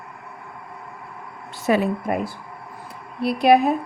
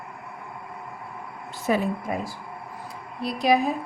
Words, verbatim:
Selling price. ये क्या है?